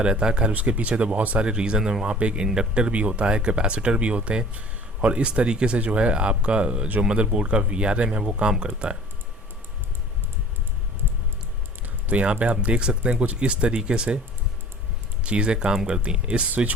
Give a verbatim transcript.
रहता है। खैर उसके पीछे तो बहुत सारे रीज़न है, वहाँ पे एक इंडक्टर भी होता है, कैपेसिटर भी होते हैं, और इस तरीके से जो है आपका जो मदरबोर्ड का वी आर एम है वो काम करता है। तो यहाँ पे आप देख सकते हैं कुछ इस तरीके से चीज़ें काम करती हैं। इस स्विच